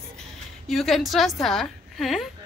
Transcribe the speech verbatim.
You can trust her, huh?